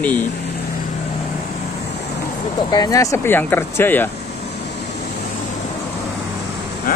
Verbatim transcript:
Ini kok kayaknya sepi yang kerja ya.